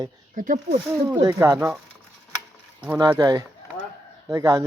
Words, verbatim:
ก็จะปวดได้การเนาะหัวหน้าใจได้การ